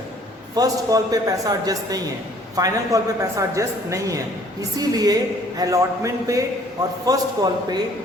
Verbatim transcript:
first call पे पैसा adjust नहीं है, फाइनल कॉल पे पैसा एडजस्ट नहीं है, इसीलिए अलॉटमेंट पे और फर्स्ट कॉल पे